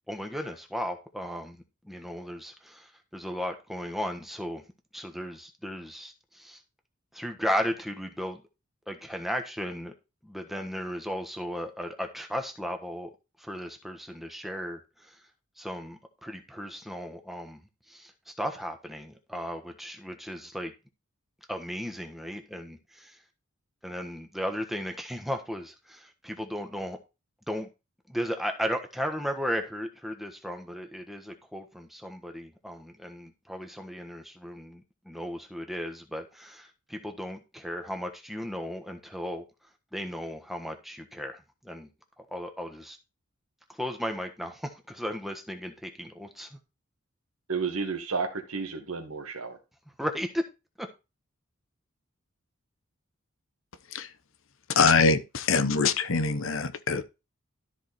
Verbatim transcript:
Oh my goodness, wow. Um, you know, there's there's a lot going on. So so there's there's through gratitude we build a connection, but then there is also a, a, a trust level for this person to share some pretty personal um stuff happening, uh, which which is like amazing, right? And and then the other thing that came up was people don't know don't there's a, I, I don't I can't remember where I heard heard this from, but it, it is a quote from somebody, um, and probably somebody in this room knows who it is, but people don't care how much you know until they know how much you care. And I'll I'll just close my mic now because I'm listening and taking notes. It was either Socrates or Glenn Morshower. Right. I am retaining that at